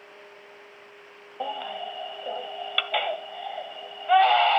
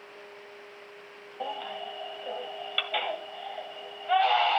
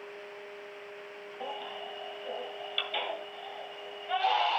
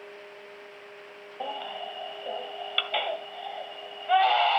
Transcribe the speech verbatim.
(no speech)